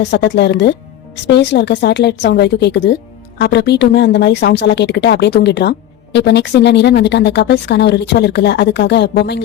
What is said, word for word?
சத்தத்துல இருந்து ஸ்பேஸ்ல இருக்க சேட்டலைட் சவுண்ட் வரைக்கும் கேக்குது. அப்புறம் பீட்டுமே அந்த மாதிரி சவுண்ட்ஸ் எல்லாம் கேட்டுக்கிட்டு அப்படியே தூங்கிடுறான். இப்போ நெக்ஸ்ட் சீன்ல நிரன் வந்துட்டு அந்த கப்பல்ஸ்க்கான ஒரு ரிச்சுவல் இருக்குல்ல, அதுக்காக பொம்மைங்க